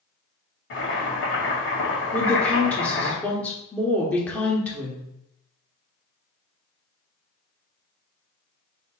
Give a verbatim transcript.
When the Countess says once more, be kind to him.